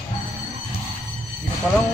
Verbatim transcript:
Dito pa lang